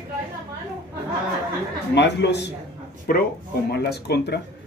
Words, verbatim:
Más los pro o más las contra